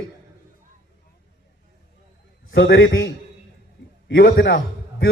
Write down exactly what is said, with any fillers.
so ಅದೇ ರೀತಿ ಇವತ್ತಿನ